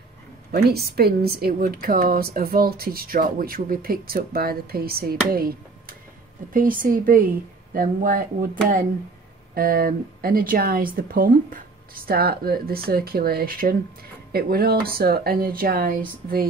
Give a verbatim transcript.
When it spins, it would cause a voltage drop which will be picked up by the P C B. The P C B then would then um, energise the pump to start the, the circulation. It would also energise the